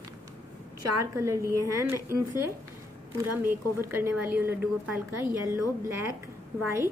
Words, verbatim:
चार कलर लिए हैं, मैं इनसे पूरा मेकओवर करने वाली हूँ लड्डू गोपाल का। Yellow, black, white